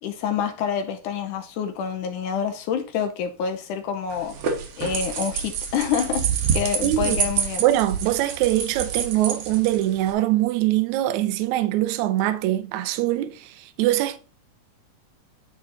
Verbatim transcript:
esa máscara de pestañas azul con un delineador azul, creo que puede ser como eh, un hit, que Sí. puede quedar muy bien. Bueno, vos sabés que de hecho tengo un delineador muy lindo, encima incluso mate, azul, y vos sabés